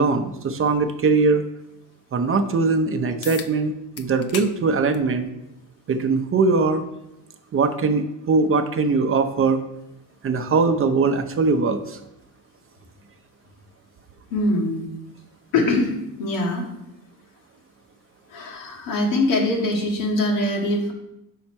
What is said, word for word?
The song and career are not chosen in excitement, they're built through alignment between who you are, what can, who, what can you offer, and how the world actually works. Yeah, I think career decisions are rarely